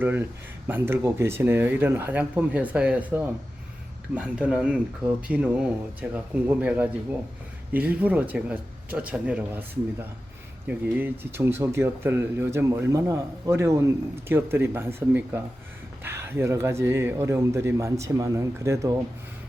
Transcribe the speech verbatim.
를 만들고 계시네요. 이런 화장품 회사에서 만드는 그 비누 제가 궁금해 가지고 일부러 제가 쫓아 내려왔습니다. 여기 중소기업들 요즘 얼마나 어려운 기업들이 많습니까? 다 여러 가지 어려움들이 많지만은 그래도